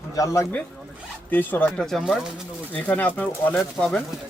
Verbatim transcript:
যার লাগবে তেইশশো একটা চেম্বার। এখানে আপনার ওয়ালেট পাবেন,